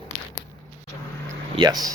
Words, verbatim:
Yes.